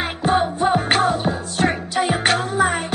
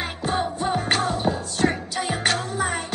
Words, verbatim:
Whoa, whoa, whoa, straight till you don't like.